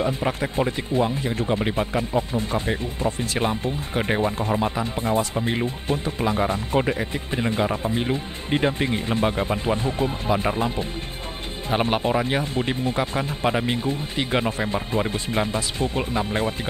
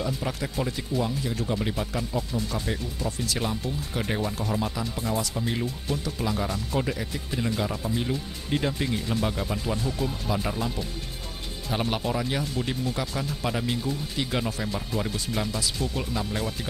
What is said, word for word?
Praktek politik uang yang juga melibatkan oknum K P U Provinsi Lampung ke Dewan Kehormatan Pengawas Pemilu untuk pelanggaran kode etik penyelenggara pemilu didampingi Lembaga Bantuan Hukum Bandar Lampung. Dalam laporannya, Budi mengungkapkan pada Minggu tiga November dua ribu sembilan belas pukul enam lewat tiga